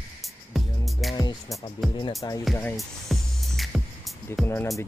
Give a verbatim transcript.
Yan guys, nakabili na tayo guys. Hindi ko na nabigyan.